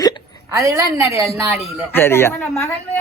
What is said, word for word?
அதெல்லாம் நிறைய நாடியில சரியா மகன்